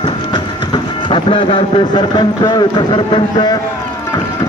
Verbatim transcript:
आपल्या गावचे सरपंच उपसरपंच